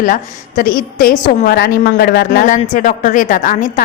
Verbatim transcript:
तर इथे सोमवार आणि मंगळवारला मुलांचे डॉक्टर येतात आणि